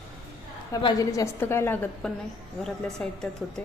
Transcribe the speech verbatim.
ह्या भाजीला जास्त काय लागत पण नाही, घरातल्या साहित्यात होते.